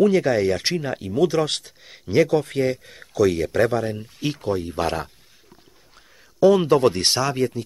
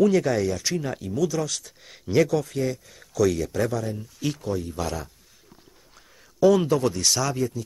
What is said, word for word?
U njega je jačina i mudrost, njegov je koji je prevaren i koji vara. On dovodi savjetnike